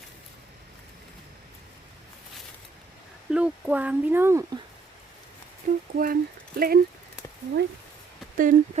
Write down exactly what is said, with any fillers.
ลูกกวางพี่น้องลูกกวางเล่นโอ้ยตื่นไฟ